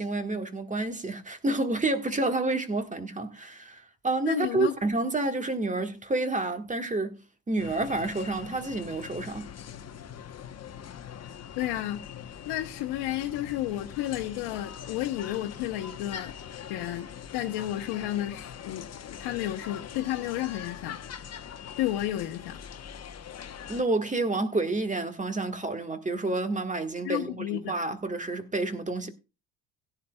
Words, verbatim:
行为没有什么关系。那我也不知道他为什么反常。哦，那他这个反常在就是女儿去推他，但是女儿反而受伤，他自己没有受伤。对呀，那什么原因？就是我推了一个，我以为我推了一个人，但结果受伤的是，嗯，他没有受，对他没有任何影响，对我有影响。那我可以往诡异一点的方向考虑吗？比如说妈妈已经被妖魔灵化，或者是被什么东西